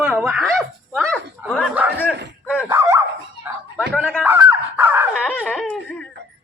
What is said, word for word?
Wah, wah, wah, bantu nak.